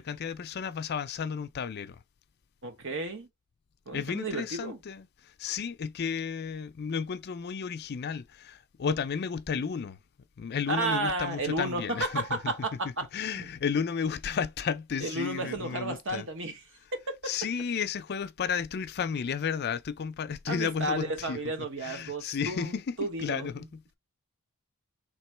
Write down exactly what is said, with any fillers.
cantidad de personas, vas avanzando en un tablero. Ok. No, es bien interesante. Divertido. Sí, es que lo encuentro muy original. O también me gusta el uno. El uno ah, me gusta mucho también. El uno me gusta bastante. El uno sí, me hace enojar bastante a mí. Sí, ese juego es para destruir familias, ¿verdad? Estoy, compa- estoy de acuerdo contigo. Familias, noviazgos, sí, tú, tú claro.